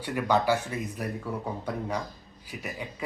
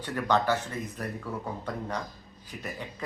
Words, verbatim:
হচ্ছে যে বাটা আসলে ইসরায়েলি কোনো কোম্পানি না, সেটা এক